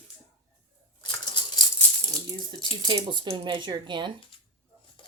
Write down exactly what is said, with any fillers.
We'll use the two tablespoon measure again.